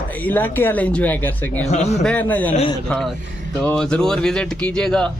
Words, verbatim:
इलाके वाले एंजॉय कर सकें, बाहर ना जाना। हाँ, तो जरूर विजिट कीजिएगा।